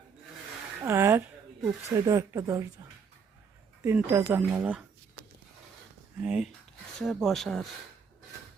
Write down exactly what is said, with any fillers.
আর উপ সাইডেও একটা দরজা, তিনটা জানালা। এই হচ্ছে বসার